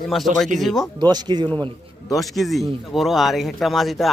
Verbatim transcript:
এই মাছটা কয় কেজি? দশ কেজি অনুমানিক। দশ কেজি বড়। আর একটা মাছ এটা